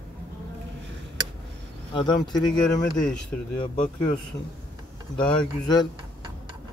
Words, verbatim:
Adam trigger'imi değiştir diyor. Bakıyorsun daha güzel